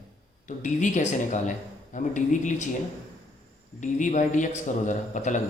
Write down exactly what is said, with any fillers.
तो D we कैसे निकालें, हमें डी वी के लिए चाहिए ना, D we by D x करो ज़रा, पता लग